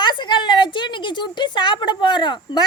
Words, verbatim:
வாசக்கல்ல வச்சு இன்னைக்கு சுட்டு சாப்பிட போறோம்.